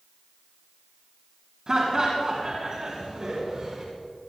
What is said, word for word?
(no speech)